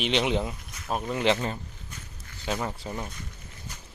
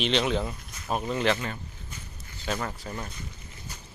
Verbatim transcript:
มีเหลืองเหลืองออกเหลืองเหลืองนะครับสวยมากสวยมาก